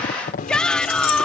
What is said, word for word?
Got him!